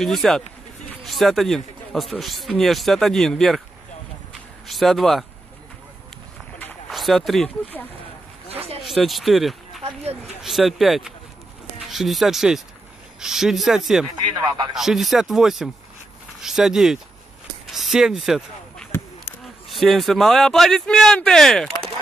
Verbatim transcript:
шестьдесят. шестьдесят один. Не, шестьдесят один. Вверх. шестьдесят два. шестьдесят три. шестьдесят четыре. шестьдесят пять. шестьдесят шесть. шестьдесят семь. шестьдесят восемь. шестьдесят девять. семьдесят. семьдесят. Малые аплодисменты!